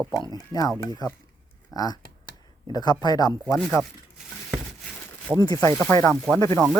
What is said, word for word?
กระป๋องนี่ยาวดีครับอ่ะนี่นะครับไผ่ดำขวัญครับผมสิใส่ตะไผ่ดำขวัญด้วยพี่น้องเด้อ